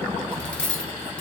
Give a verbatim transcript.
(no speech)